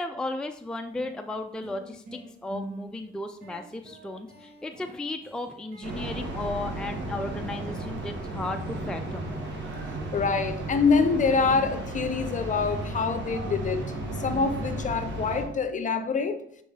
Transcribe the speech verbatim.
I've always wondered about the logistics of moving those massive stones. It's a feat of engineering or and organization that's hard to fathom. Right. And then there are theories about how they did it, some of which are quite uh, elaborate.